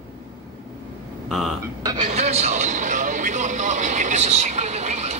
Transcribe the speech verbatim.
Uh, and it turns out uh, we don't know if it is a secret agreement.